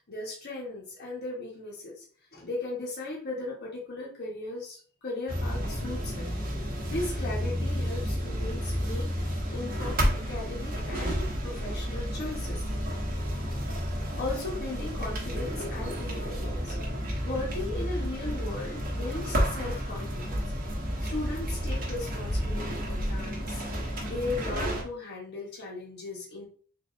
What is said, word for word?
their strengths, and their weaknesses. They can decide whether a particular career's, career path suits them. This clarity helps students make informed academic and professional choices. Also, building confidence and independence. Working in a real world builds self confidence. Students take responsibility for tasks. They learn to handle challenges in